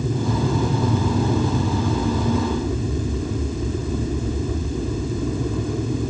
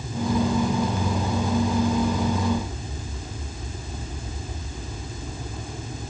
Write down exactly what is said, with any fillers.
(no speech)